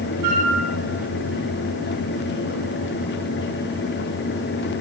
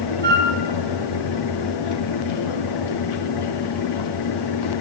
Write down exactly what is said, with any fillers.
(no speech)